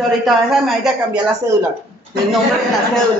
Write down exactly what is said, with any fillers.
Ahorita déjame ahí de cambiar la cédula, el nombre de la cédula.